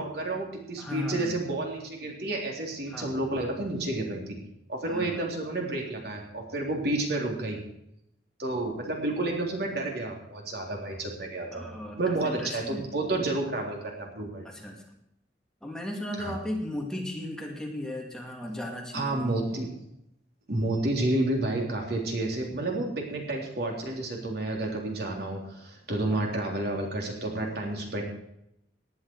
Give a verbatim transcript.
कर रहा हूँ कितनी स्पीड से जैसे बॉल नीचे गिरती है ऐसे सीट सब लोग लग रहा था नीचे गिर रही थी और फिर वो एकदम से उन्होंने ब्रेक लगाया और फिर वो बीच में रुक गई तो मतलब बिल्कुल एकदम से मैं डर गया बहुत ज़्यादा भाई जब मैं गया था मतलब बहुत अच्छा है तो वो तो जरूर ट्रैवल करना ब्लू वर्ल्ड। अच्छा अच्छा अब मैंने सुना था वहाँ पे एक मोती झील करके भी है जहाँ जाना चाहिए। हाँ मोती मोती झील भी भाई काफ़ी अच्छी है ऐसे मतलब वो पिकनिक टाइप स्पॉट्स है जैसे तुम्हें अगर कभी जाना हो तो तुम वहाँ ट्रैवल वावल कर सकते हो अपना टाइम स्पेंड